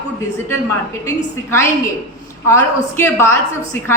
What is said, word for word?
आपको digital marketing सिखाएंगे और उसके बाद सिर्फ सिखा